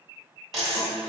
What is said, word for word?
(no speech)